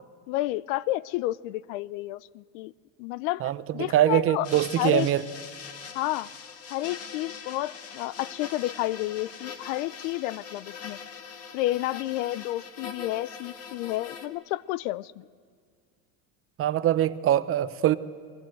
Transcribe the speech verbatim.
वही काफी अच्छी दोस्ती दिखाई गई है उसमें कि मतलब हाँ मतलब दिखाया देखा गया कि तो दोस्ती की हर एक, अहमियत। हाँ, हर एक चीज बहुत अ, अच्छे से दिखाई गई है कि हर एक चीज है मतलब उसमें प्रेरणा भी है, दोस्ती भी है, सीख भी है, मतलब सब कुछ है उसमें। हाँ मतलब एक फुल